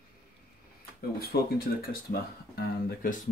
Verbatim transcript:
We've spoken to the customer, and the customer